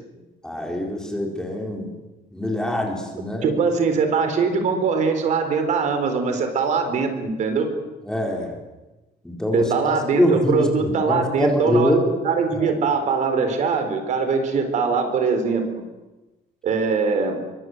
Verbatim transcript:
Aí você tem milhares, né? Tipo assim, você tá cheio de concorrente lá dentro da Amazon, mas você tá lá dentro, entendeu? É. Então você, você tá lá dentro, o produto tá lá dentro. Então, na hora que o cara digitar a palavra-chave, o cara vai digitar lá, por exemplo, é...